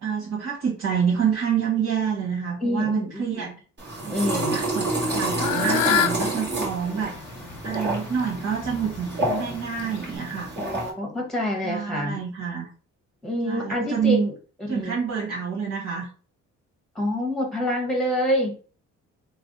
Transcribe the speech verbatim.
เอ่อสุขภาพจิตใจนี่ค่อนข้างย่ำแย่เลยนะคะเพอืราะว่ามันเครียดมเองจากส่วนหลังจากหน้างานก็จะฟ้องแบบอะไรนิดหน่อยก็จะหงุดหงิดได้ง่ายอย่างเงี้ยค่ะอ๋อเข้าใจเลยใช่ค่ะค่ะอืมใช่อันจนที่จริงอืถึงมขั้นเบิร์นเอาต์เลยนะคะอ๋อหมดพลังไปเลย